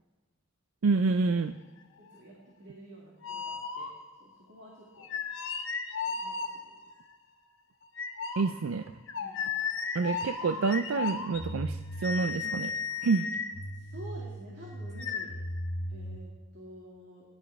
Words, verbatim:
うんうんうんうん。やつをやってくれるようなところがあって、そう、そこはちょっと、あの、目をつけてます。いいっすね。うん。あれ、結構ダウンタイムとかも必要なんですかね。そうですね、多分、えーっと、